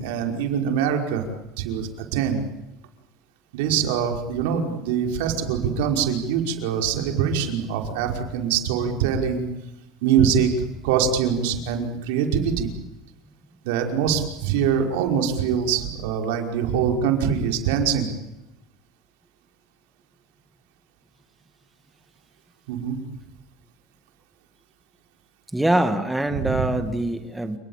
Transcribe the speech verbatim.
and even America to attend. This, uh, you know, the festival becomes a huge uh, celebration of African storytelling, music, costumes, and creativity. The atmosphere almost feels uh, like the whole country is dancing. Mhm. Yeah, and uh, the uh,